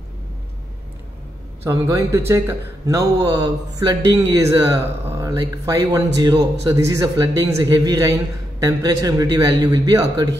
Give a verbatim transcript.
So I'm going to check now. Uh, flooding is uh, uh, like five one zero. So this is a flooding, heavy rain, temperature, humidity value will be occurred